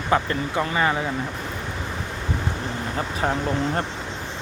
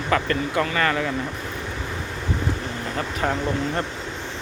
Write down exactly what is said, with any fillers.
ปรับเป็นกล้องหน้าแล้วกันนะครับนะครับทางลงครับ